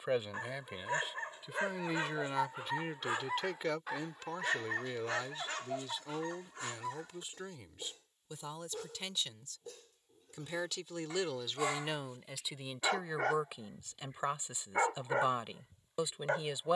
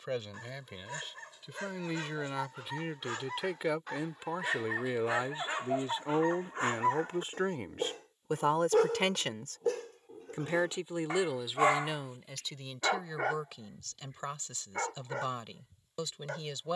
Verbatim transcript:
present happiness, to find leisure and opportunity to take up and partially realize these old and hopeless dreams. With all its pretensions, comparatively little is really known as to the interior workings and processes of the body. Most when he is well